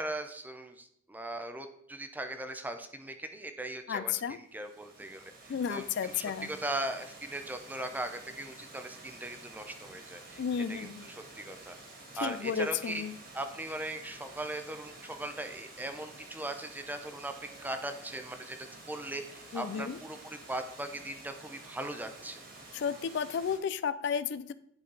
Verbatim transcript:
আ sum আ রোদ যদি থাকে তাহলে সানস্ক্রিন মেখে নিই। এটাই হচ্ছে আমার আচ্ছা। স্কিন কেয়ার বলতে গেলে। হুম, তো আচ্ছা, কিন্তু আচ্ছা। সত্যি কথা স্কিনের যত্ন রাখা আগে থেকেই উচিত নাহলে স্কিনটা কিন্তু নষ্ট হয়ে যায়। হুম, এটা হুম। কিন্তু সত্যি কথা। আর ঠিক এছাড়াও কি বলেছেন। আপনি মানে সকালে ধরুন সকালটা এ এমন কিছু আছে যেটা ধরুন আপনি কাটাচ্ছেন মানে যেটা করলে হুম, আপনার হুম। পুরোপুরি বাদবাকি দিনটা খুবই ভালো যাচ্ছে? সত্যি কথা বলতে সকালে যদি